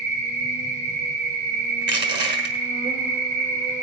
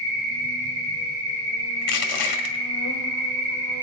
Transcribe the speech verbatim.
(no speech)